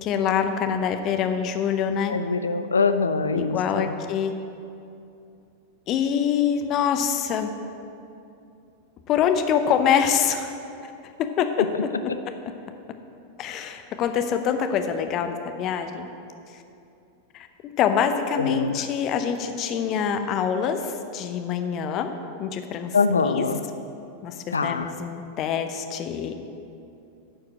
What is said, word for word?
Que lá no Canadá é verão em julho, né. Julho. Aham, Igual isso. aqui. E, nossa por onde que eu começo? Aconteceu tanta coisa legal nessa viagem. Então, basicamente, a gente tinha aulas de manhã, de francês. Aham. Nós Tá. fizemos um teste